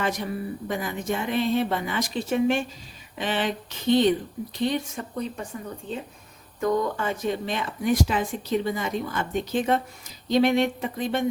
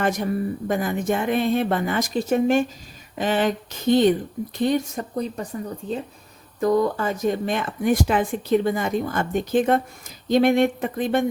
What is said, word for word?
आज हम बनाने जा रहे हैं बानाश किचन में खीर। खीर सबको ही पसंद होती है, तो आज मैं अपने स्टाइल से खीर बना रही हूँ, आप देखिएगा। ये मैंने तकरीबन